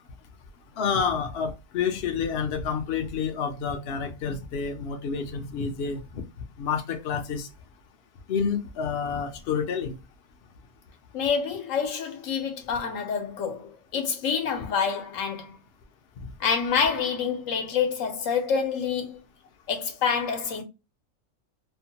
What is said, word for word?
Uh, uh, crucially and the completely of the characters, their motivations is a masterclasses in uh, storytelling. Maybe I should give it a- another go. It's been a while and and my reading platelets has certainly expanded since